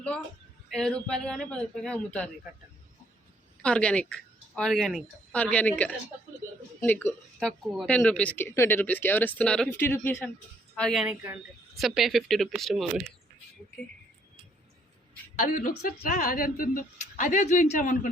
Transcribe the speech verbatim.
ఏడు రూపాయలు కానీ పది రూపాయలు అమ్ముతారు ఈ కట్ట. ఆర్గానిక్ ఆర్గానిక్ ఆర్గానిక్ నీకు తక్కువ టెన్ రూపీస్కి ట్వంటీ రూపీస్కి ఎవరు ఇస్తున్నారు? ఫిఫ్టీ రూపీస్ అండి ఆర్గానిక్ అంటే. So pay fifty rupees to mummy. Okay అది ఒకసారి అది ఎంత ఉందో అదే చూపించామనుకుంటా.